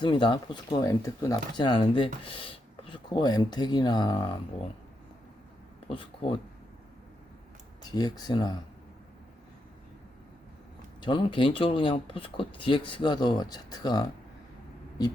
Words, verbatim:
맞습니다. 포스코 엠텍도 나쁘진 않은데 포스코 엠텍이나 뭐 포스코 디엑스나 저는 개인적으로 그냥 포스코 디엑스가 더 차트가